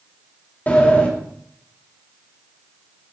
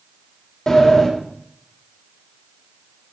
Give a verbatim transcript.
(no speech)